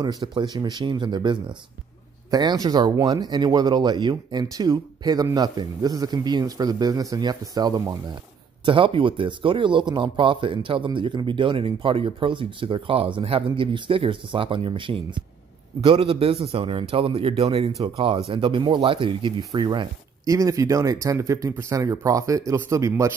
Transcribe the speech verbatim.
owners to place your machines in their business? The answers are one, anywhere that'll let you, and two, pay them nothing. This is a convenience for the business and you have to sell them on that. To help you with this, go to your local nonprofit and tell them that you're going to be donating part of your proceeds to their cause and have them give you stickers to slap on your machines. Go to the business owner and tell them that you're donating to a cause and they'll be more likely to give you free rent. Even if you donate ten to fifteen percent of your profit, it'll still be much